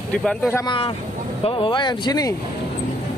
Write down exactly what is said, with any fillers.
Dibantu sama bapak-bapak yang di sini.